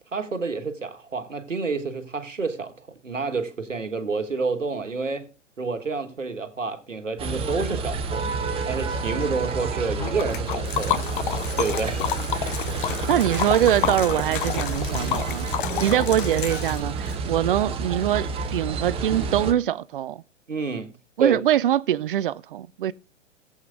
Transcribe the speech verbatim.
他说的也是假话，那丁的意思是他是小偷，那就出现一个逻辑漏洞了。因为如果这样推理的话，丙和丁就都是小偷，但是题目中说只有一个人是小偷，对不对？那你说这个倒是我还之前没想到啊，你再给我解释一下呢？我能，你说丙和丁都是小偷，嗯，为什为什么丙是小偷？为